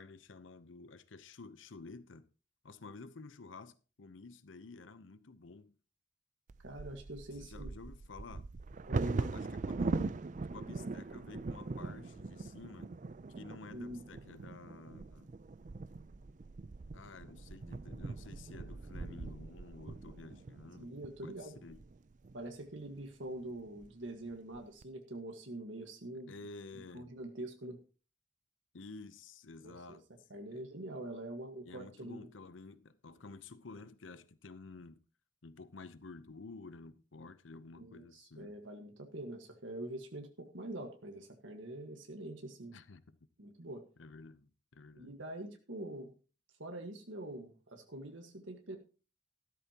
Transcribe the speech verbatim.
ali chamado, acho que é chu- chuleta. Nossa, uma vez eu fui no churrasco, comi isso daí, era muito bom. Cara, eu acho que eu sei Você já, sim. já ouviu falar? É quando, acho que é quando, tipo, a bisteca vem com uma parte de cima que não é da bisteca, é da... Ah, eu não sei, de- eu não sei se é do filé mignon ou eu tô viajando. Sim, eu tô Pode ligado. ser. Parece aquele bifão do, de desenho animado, assim, né? Que tem um ossinho no meio, assim, um bifão É, gigantesco, né? isso, Nossa, essa exato. carne é genial. Ela é uma, um E é corte muito bom, ali. porque ela vem, ela fica muito suculenta, porque acho que tem um, um pouco mais de gordura no corte, ali, alguma coisa Isso, assim. é, vale muito a pena. Só que é um investimento um pouco mais alto, mas essa carne é excelente, assim. Muito boa. É verdade, é E verdade. daí, tipo, fora isso, meu, as comidas você tem que pe-